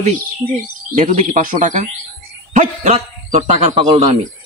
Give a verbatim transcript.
জি দে তো দেখি পাঁচশো টাকা। হাই রাখ, তোর টাকার পাগল না আমি।